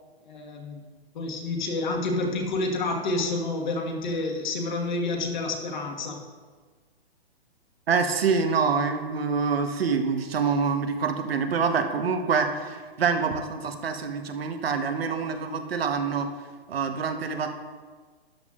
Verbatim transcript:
ehm, come si dice, anche per piccole tratte sono veramente, sembrano dei viaggi della speranza. Eh sì, no, eh, sì, diciamo, mi ricordo bene. Poi vabbè, comunque vengo abbastanza spesso, diciamo, in Italia, almeno una o due volte l'anno, eh, durante le vacanze